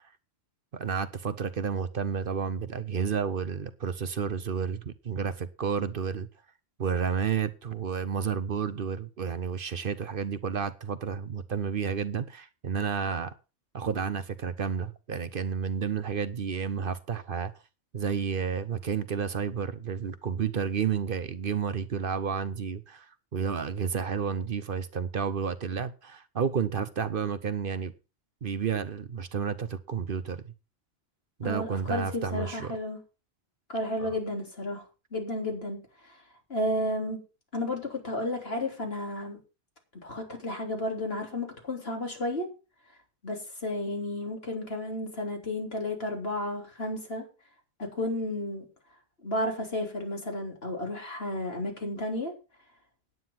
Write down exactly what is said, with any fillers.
انا قعدت فتره كده مهتم طبعا بالاجهزه والبروسيسورز والجرافيك كارد وال والرامات والمذر بورد وال- ويعني والشاشات والحاجات دي كلها، قعدت فتره مهتم بيها جدا، ان انا اخد عنها فكره كامله. يعني كان من ضمن الحاجات دي يا اما هفتح آه، زي آه، مكان كده سايبر للكمبيوتر جيمنج، الجيمر يجوا يلعبوا عندي ويلاقوا اجهزه حلوه نضيفه يستمتعوا بالوقت اللعب، او كنت هفتح بقى مكان يعني بيبيع المشتملات بتاعت الكمبيوتر دي. ده اه، لو كنت الافكار انا دي هفتح بصراحة مشروع. حلوة. افكار حلوة اه. جدا الصراحة، جدا جدا. أم، انا برضو كنت هقولك، عارف انا بخطط لحاجة برضو، انا عارفة ممكن تكون صعبة شوية، بس يعني ممكن كمان سنتين تلاتة اربعة خمسة اكون بعرف اسافر مثلا او اروح اماكن تانية.